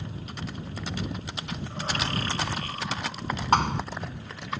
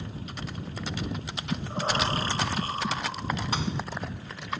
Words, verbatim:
(no speech)